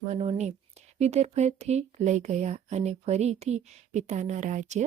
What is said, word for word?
દુશ્મનોને વિદર્ભથી લઈ ગયા અને ફરીથી પિતાના રાજ્ય